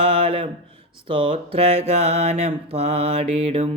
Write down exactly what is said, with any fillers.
സ്തോത്രഗാനം പാടിടും